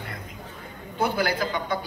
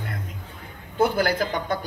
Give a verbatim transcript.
तोच बोलायचा पप्पा